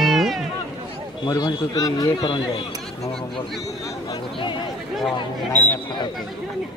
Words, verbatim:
मयूरभंज को ये करन जाए